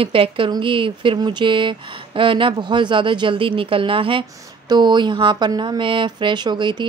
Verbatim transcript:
Pack करूँगी, फिर मुझे ना बहुत ज़्यादा जल्दी निकलना है। तो यहाँ पर ना मैं फ़्रेश हो गई थी।